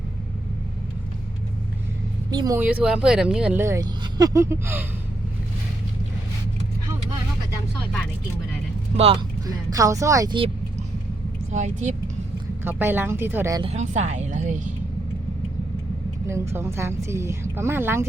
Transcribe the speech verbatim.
มีหมูอยู่ทั่วอำเภอดำเนินเลยเขาว่าเขาประจำซอยป่าในกิ่งบ่ได้เลยบอกเขาซอยทิพย์ซอยทิพย์เขาไปล้างที่เท่าใดทั้งสายละเฮ้ยหนึ่งสองสามสี่ประมาณล้าง